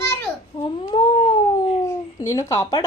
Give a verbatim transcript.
అమ్మో నేను కాపాడ